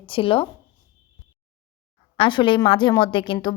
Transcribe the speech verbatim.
ছিল। আসলে মাঝে মধ্যে কিন্তু